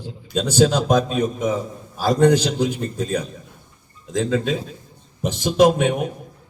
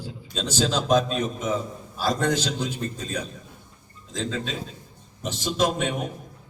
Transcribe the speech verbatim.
Janasena party యొక్క organisation గురించి మీకు తెలియాలి. అదేంటంటే ప్రస్తుతం మేము